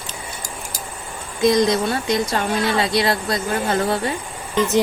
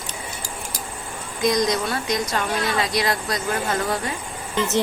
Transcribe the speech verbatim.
তেল দেবো না, তেল চাউমিনে লাগিয়ে রাখবো একবারে ভালোভাবে। এই যে